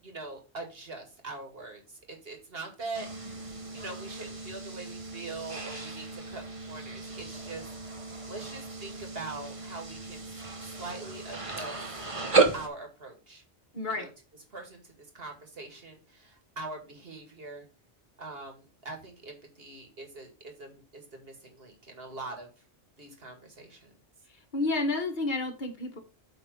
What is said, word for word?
you know, adjust our words. It's it's not that, you know, we shouldn't feel the way we feel or we need to cut corners. It's just, let's just think about how we can slightly adjust our approach. Right. You know, to this person, to this conversation, our behavior. Um, I think empathy is a is a is the missing link in a lot of these conversations. Yeah, another thing I don't think people